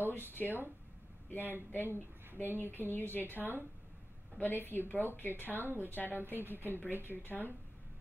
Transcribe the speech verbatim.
those two, then then then you can use your tongue. But if you broke your tongue, which I don't think you can break your tongue,